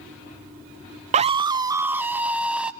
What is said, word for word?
(no speech)